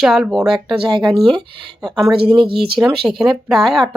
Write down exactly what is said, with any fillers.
বিশাল বড় একটা জায়গা নিয়ে আমরা যেদিনে গিয়েছিলাম সেখানে প্রায় আট